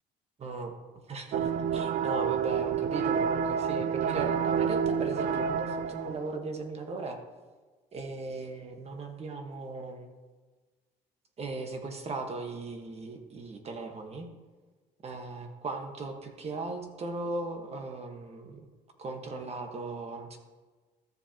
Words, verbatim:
Mh. No vabbè, ho capito comunque, sì, per dire no, in realtà per esempio quando ho fatto il mio lavoro di esaminatore, ehm, non abbiamo, ehm, sequestrato i i telefoni, ehm, quanto più che altro, uhm, controllato,